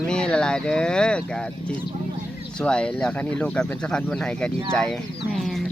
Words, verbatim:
มีหลายๆเด้อก็ที่สวยแล้วครั้งนี้ลูกก็เป็นสะพานบุญให้ก็ดีใจแม่น